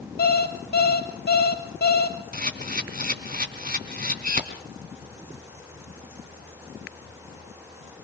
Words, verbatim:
(no speech)